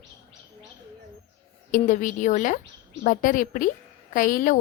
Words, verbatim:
இந்த வீடியோவில் பட்டர் எப்படி கையில்